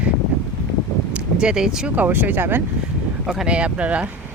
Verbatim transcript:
যেতে ইচ্ছুক অবশ্যই যাবেন। ওখানে আপনারা